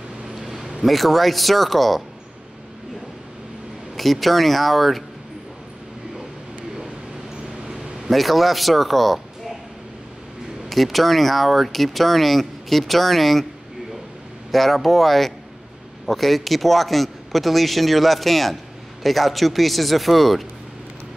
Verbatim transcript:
Make a right circle. Keep turning, Howard. Make a left circle. Keep turning, Howard. Keep turning. Keep turning. That a boy. Okay, keep walking. Put the leash into your left hand. Take out two pieces of food.